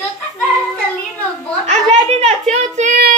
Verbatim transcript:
I'm ready now, choo choo.